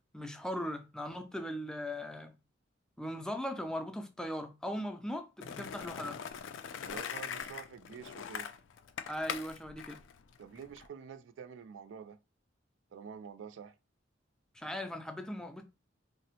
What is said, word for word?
مش حر، هننط بال بمظلة بتبقى مربوطة في الطيارة، أول ما بتنط بتفتح لوحدها. زي ما بنشوفها في الجيش وكده. أيوة شبه دي كده. طب ليه مش كل الناس بتعمل الموضوع ده طالما الموضوع سهل؟ مش عارف، أنا حبيت الموضوع